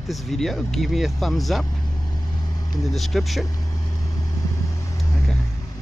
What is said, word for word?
this video, give me a thumbs up in the description.